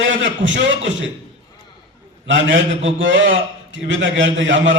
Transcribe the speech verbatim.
ಖುಷಿಯೋ ಖುಷಿ. ನಾನು ಹೇಳ್ದೆ ಬುಕ್ಕು ಕಿವಿದಾಗ ಹೇಳ್ದೆ ಯಾಮಾರ